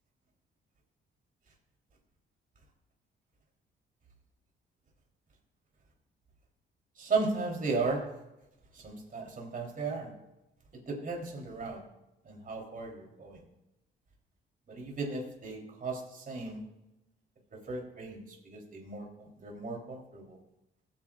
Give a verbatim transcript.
Sometimes they are, sometimes sometimes they aren't. It depends on the route and how far you're going. But even if they cost the same, I prefer cranes because they more com- they're more comfortable.